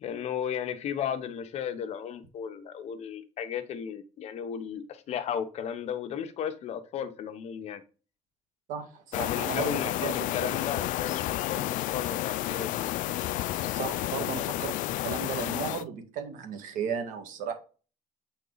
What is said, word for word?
لأنه يعني في بعض المشاهد العنف وال- والحاجات اللي يعني والأسلحة والكلام ده، وده مش كويس للأطفال في العموم يعني. صح صح. فبنحاول نحجب الكلام ده علشان الأطفال تتفرج على حاجة زي دي. صح برضه، انا فكرت في الكلام ده لان هو برضه بيتكلم عن الخيانه والصراع